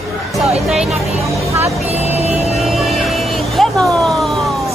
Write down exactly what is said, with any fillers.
So, itry natin yung Happy Lemon!